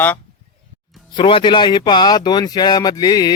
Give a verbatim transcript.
सुरुवातीला ही पहा दोन शेळ्यामधली